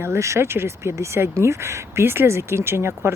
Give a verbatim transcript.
лише через п'ятдесят днів після закінчення кварталу.